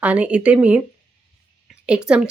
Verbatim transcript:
आणि इथे मी एक चमचा